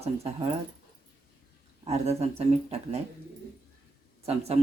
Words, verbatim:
चमचा हळद, अर्धा चमचा मीठ टाकलाय, चमचा